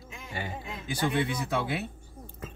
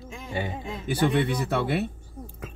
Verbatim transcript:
É. E o senhor veio visitar alguém?